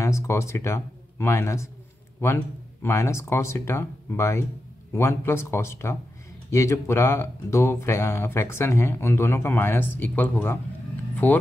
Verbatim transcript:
minus cos theta minus one minus cos theta by one plus cos theta, ये जो पूरा दो fraction है उन दोनों का माइनस इक्वल होगा फोर